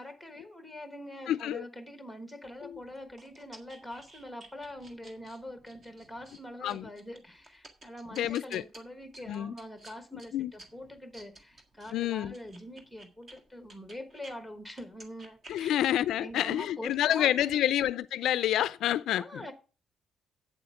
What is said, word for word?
மறக்கவே முடியாதுங்க. புடவ கட்டிக்கிட்டு மஞ்ச கலர்ல புடவ கட்டிட்டு நல்லா காசு மேல அப்பலாம் உங்களுக்கு ஞாபகம் இருக்கான்னு தெரியல. காசு மேல தான் ஆமா. இது. நல்லா மஞ்ச ஃபேமஸு. கலர் புடவைக்கு ம். ஆமாங்க. காசு மேல ம். செட்ட போட்டுக்கிட்டு, கால்ல ம். கால்ல ஜிமிக்கிய போட்டுட்டு வேப்பிலை ஆட விட்டுருவாங்கங்க. எங்க அம்மா இருந்தாலும் உங்க பொறுமையா எனர்ஜி வெளிய வந்துச்சுங்களா இல்லையா? ஆ